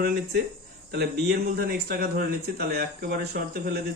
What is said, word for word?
ধরে নিচ্ছি, তাহলে বি এর মূলধন x টাকা ধরে নিচ্ছি, তাহলে একেবারে শর্তে ফেলে দিচ্ছি